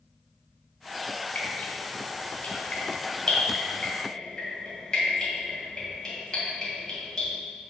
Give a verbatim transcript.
(no speech)